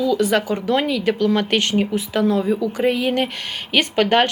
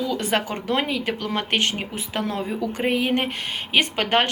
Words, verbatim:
у закордонній дипломатичній установі України із подальшим